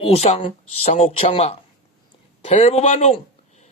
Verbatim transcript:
우상, 상옥, 장마, 텔보반웅,